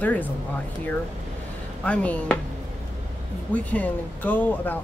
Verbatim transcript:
There is a lot here. I mean, we can go about